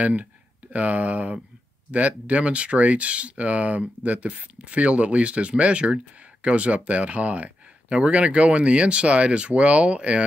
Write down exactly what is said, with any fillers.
And uh, that demonstrates um, that the field, at least as measured, goes up that high. Now we're going to go in the inside as well, and